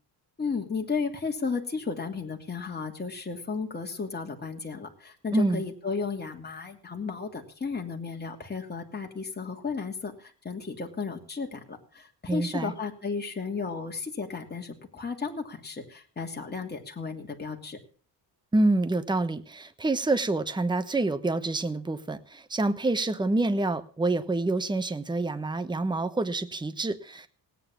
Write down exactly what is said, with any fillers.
嗯，你对于配色和基础单品的偏好啊，就是风格塑造的关键了。那就可嗯，以多用亚麻、羊毛等天然的面料，配合大地色和灰蓝色，整体就更有质感了。配明白。饰的话，可以选有细节感但是不夸张的款式，让小亮点成为你的标志。嗯，有道理。配色是我穿搭最有标志性的部分，像配饰和面料，我也会优先选择亚麻、羊毛或者是皮质。